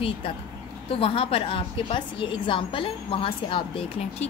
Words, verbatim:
Three तक। तो वहाँ पर आपके पास ये एग्ज़ाम्पल है, वहाँ से आप देख लें, ठीक।